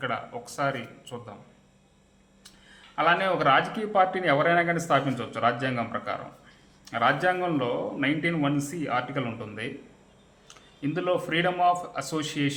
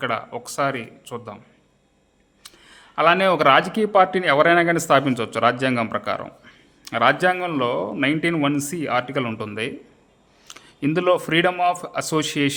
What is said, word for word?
ఇక్కడ ఒకసారి చూద్దాం. అలానే ఒక రాజకీయ పార్టీని ఎవరైనా కానీ స్థాపించవచ్చు రాజ్యాంగం ప్రకారం. రాజ్యాంగంలో నైన్టీన్ వన్ సి ఆర్టికల్ ఉంటుంది. ఇందులో ఫ్రీడమ్ ఆఫ్ అసోసియేషన్